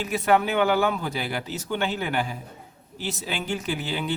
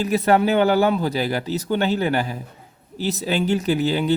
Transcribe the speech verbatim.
के सामने वाला लंब हो जाएगा, तो इसको नहीं लेना है। इस एंगल के लिए एंगल